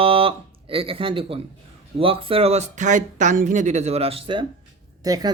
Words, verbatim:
এখানে দেখুন ওয়াকফের অবস্থায় তানভিনে দুইটা জবর আসছে, তো এখানে